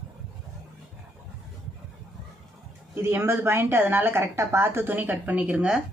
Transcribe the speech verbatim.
இது எண்பது பாயிண்ட், அதனால் கரெக்டாக பார்த்து துணி கட் பண்ணிக்கிறங்க.